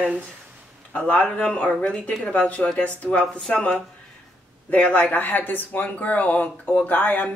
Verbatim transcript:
And a lot of them are really thinking about you, I guess, throughout the summer. They're like, I had this one girl or, or guy I met